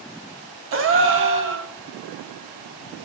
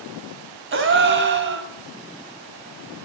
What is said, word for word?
(no speech)